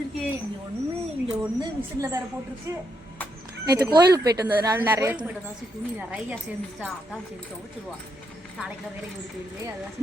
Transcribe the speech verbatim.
இங்க ஒண்ணு இங்க ஒண்ணு மிஷின்ல வேற போட்டுருக்கு. நேற்று கோயிலுக்கு போயிட்டு வந்ததுனால நிறைய போயிட்டு துணி நிறைய சேர்ந்துச்சா, அதான் சரி துவைச்சிருவா. நாளைக்கு வேலைக்கு கொடுத்து அதான்